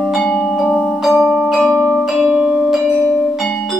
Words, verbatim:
(no speech)